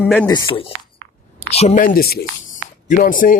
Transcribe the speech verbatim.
tremendously. Tremendously. You know what I'm saying?